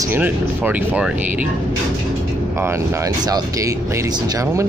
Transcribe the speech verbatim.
Unit forty-four eighty on nine Southgate, ladies and gentlemen.